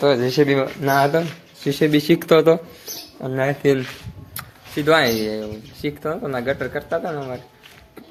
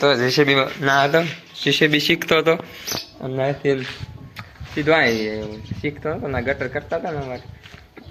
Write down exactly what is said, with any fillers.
તો જેસીબીમાં ના હતો, જેસીબી શીખતો હતો અને સીધો આવી શીખતો હતો ને ગટર કરતા હતા ને અમારે